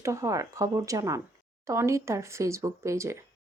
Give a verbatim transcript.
হওয়ার খবর জানান টনি তার ফেসবুক পেজে।